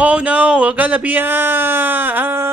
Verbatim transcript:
Oh no, we're gonna be uh, uh